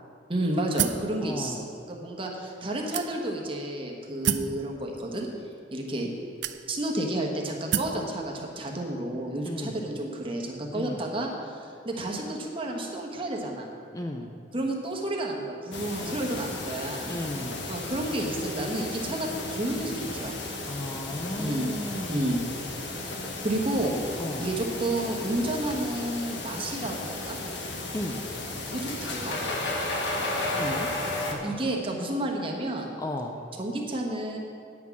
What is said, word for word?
음 맞아. 그런 게 어. 있어. 그러니까 뭔가 다른 차들도 이제 그런 거 있거든. 이렇게 신호 대기할 때 잠깐 꺼져 차가 자, 자동으로. 요즘 음. 차들은 좀 그래. 잠깐 꺼졌다가 근데 다시 또 출발하면 시동을 켜야 되잖아. 음. 그러면 또 소리가 나는 거야. 부릉 소리가 나는 거야. 음. 아, 그런 게 있어. 나는 이게 차가 조용해서 좋더라. 아. 음. 음. 그리고 어. 이게 조금 운전하는 맛이라고 할까? 음. 이게 좀 달라. 음. 이게 그러니까 무슨 말이냐면 어. 전기차는